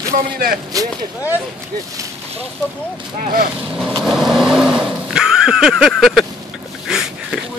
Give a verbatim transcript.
Nemám líné. Prosto tu?